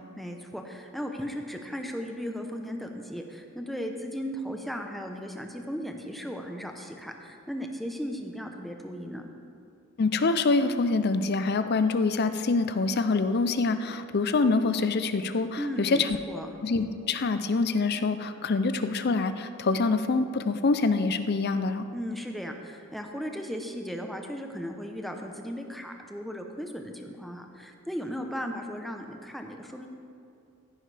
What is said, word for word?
没错，哎，我平时只看收益率和风险等级，那对资金投向还有那个详细风险提示我很少细看。那哪些信息一定要特别注意呢？嗯，除了收益和风险等级啊，还要关注一下资金的投向和流动性啊，比如说能否随时取出。有嗯，没些产品流动错。性差，急用钱的时候可能就取不出来，投向的风不同风险呢也是不一样的了。嗯，是这样。哎呀，忽略这些细节的话，确实可能会遇到说资金被卡住或者亏损的情况哈。那有没有办法说让人看这个说明